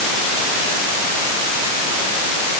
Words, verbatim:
(no speech)